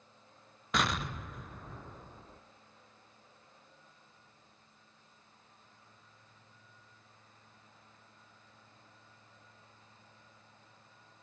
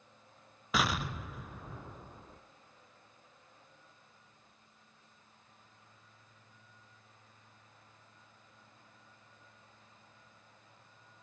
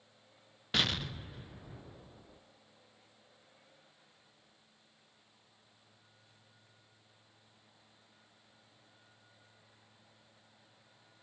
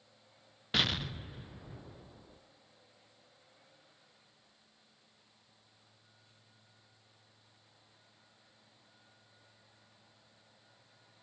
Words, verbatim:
(no speech)